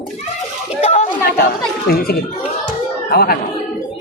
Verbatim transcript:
Ito, oh, sige. Hawakan.